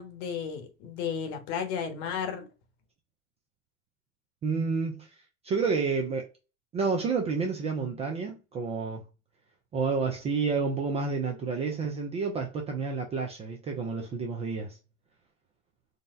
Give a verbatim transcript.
de, de la playa, del mar? Mm, yo creo que... me- No, yo creo que primero sería montaña, como... O algo así, algo un poco más de naturaleza en ese sentido, para después terminar en la playa, ¿viste? Como en los últimos días.